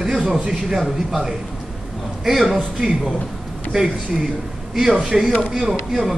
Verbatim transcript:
Io sono siciliano di Palermo e io non scrivo pezzi, io, cioè io, io, io non